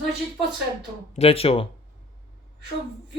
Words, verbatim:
Значить, по центру. Для чого? Щоб